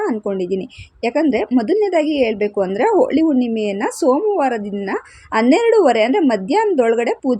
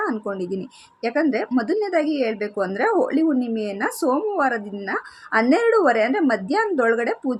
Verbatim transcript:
ಅಂದ್ಕೊಂಡಿದ್ದೀನಿ. ಯಾಕಂದರೆ ಮೊದಲನೇದಾಗಿ ಹೇಳಬೇಕು ಅಂದರೆ ಹೋಳಿ ಹುಣ್ಣಿಮೆಯನ್ನು ಸೋಮವಾರ ದಿನ ಹನ್ನೆರಡೂವರೆ ಅಂದರೆ ಮಧ್ಯಾಹ್ನದೊಳಗಡೆ ಪೂಜೆ